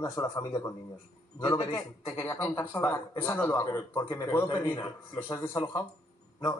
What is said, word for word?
una sola familia con niños. No Yo lo te, veréis. Te quería preguntar sobre vale, la, eso la no lo hago, porque me pero, puedo terminar. ¿Los has desalojado? No,